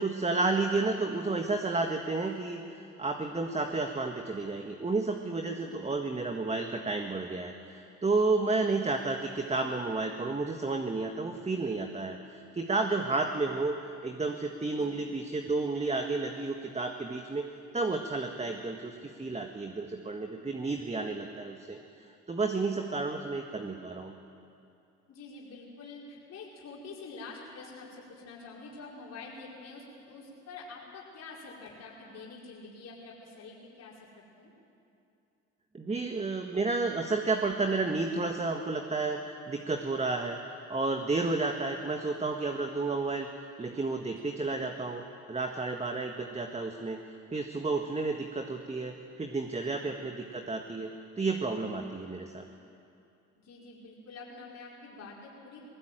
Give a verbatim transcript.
कुछ सलाह लीजिए ना तो उसको ऐसा सलाह देते हैं कि आप एकदम सातवें आसमान पे चले जाएंगे। उन्हीं सब की वजह से तो और भी मेरा मोबाइल का टाइम बढ़ गया है। तो मैं नहीं चाहता कि किताब में मोबाइल पढूँ, मुझे समझ में नहीं आता, वो फ़ील नहीं आता है। किताब जब हाथ में हो, एकदम से तीन उँगली पीछे, दो उँगली आगे लगी हो किताब के बीच में, तब वो अच्छा लगता है, एकदम से उसकी फ़ील आती है एकदम से पढ़ने पे, फिर नींद भी आने लगता है उससे। तो बस इन्हीं सब कारणों से मैं ये कर नहीं पा रहा हूँ। जी, जी, बिल्कुल। मैं एक छोटी-सी लास्ट प्रश्न आपसे पूछना चाहूँगी, जो आप मोबाइल देख रहे हैं, उस उस पर आपका क्या असर पड़ता है? आपकी दैनिक ज़िंदगी या फिर आपके शरीर पे क्या असर पड़ता है? जी अ, मेरा असर क्या पड़ता है, मेरा नींद थोड़ा-सा हमको लगता है दिक्कत हो रहा है और देर हो जाता है। मैं सोचता हूँ कि अब रख दूँगा मोबाइल, लेकिन वो देखते ही चला जाता हूँ। रात साढ़े बारह एक बज जाता है उसमें, फिर सुबह उठने में दिक्कत होती है, फिर दिनचर्या पे अपने दिक्कत आती है, तो ये प्रॉब्लम आती है मेरे साथ। जी, जी, बिल्कुल। अब ना मैं आपकी बातें पूरी